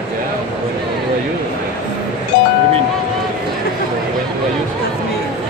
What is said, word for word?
Ya, bueno, no ayuda.